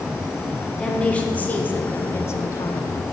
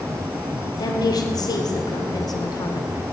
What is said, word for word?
Damnation seized the convincing tongue.